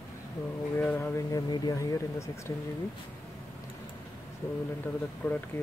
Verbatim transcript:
So we are having a media here in the sixteen G B. So we will enter the product key